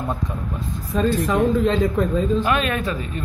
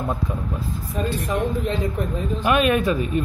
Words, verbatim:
मत करो बस. సరే సౌండ్ యాడ్ ఎక్కువ అవుతుంది. అవుతుంది